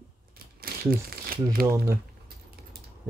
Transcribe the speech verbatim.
przystrzyżony.